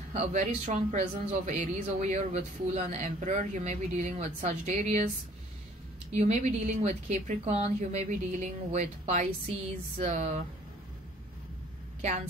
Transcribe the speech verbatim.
a very strong presence of Aries over here with Fool and Emperor. You may be dealing with Sagittarius. You may be dealing with Capricorn. You may be dealing with Pisces, uh, Cancer.